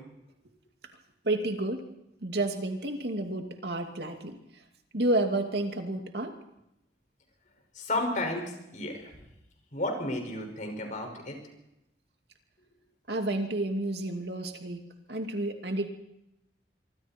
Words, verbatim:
Pretty good. Just been thinking about art lately. Do you ever think about art? Sometimes, yeah. What made you think about it? I went to a museum last week and, re- and it